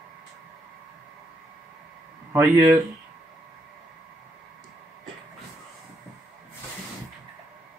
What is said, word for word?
Hayır.